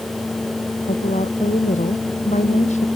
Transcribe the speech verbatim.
But you are paying a rent by mention.